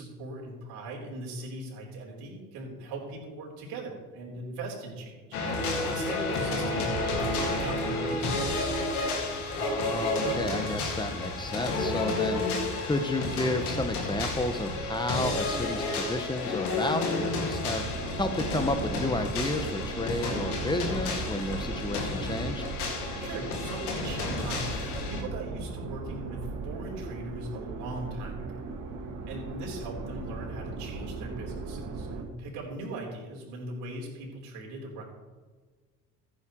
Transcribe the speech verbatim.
support and pride in the city's identity can help people work together and invest in change. Okay, I guess that makes sense. So then, could you give some examples of how a city's traditions or values have helped it come up with new ideas for trade or business when their situation changed? People got used to working with foreign traders a long time ago, and this helped them learn how to change their businesses and pick up new ideas when the ways people traded around